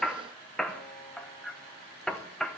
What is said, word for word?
(no speech)